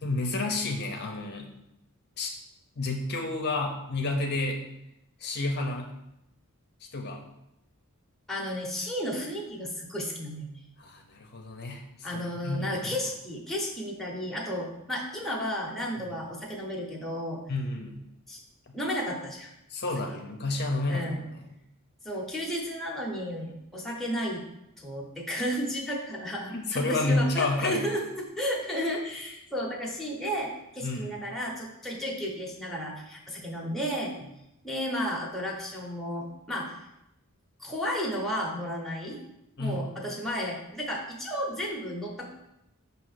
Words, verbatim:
でも珍しいね。あの、し絶叫が苦手で C 派な人が。あのね、C の雰囲気がすっごい好きなんだよね。ああ、なるほどね。あそう。の、なんか景色、景色見たり、あと、まあ今はランドはお酒飲めるけど、うん。飲めなかったじゃん、おそうだね。酒。昔は飲めなかったうん。ね。そう、休日なのにお酒ないとって感じだから、それはめっちゃ私は わかる。そう、だから C で景色見ながうん。ら、ちょ、ちょいちょい休憩しながらお酒飲んで、で、まあ、アトラクションも、まあ、怖いのは乗らない。うん。もう、私前、てか、一応全部乗った